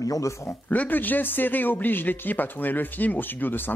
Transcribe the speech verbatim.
millions de francs. Le budget serré oblige l'équipe à tourner le film au studio de Saint